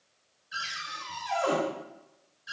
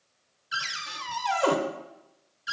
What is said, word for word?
(no speech)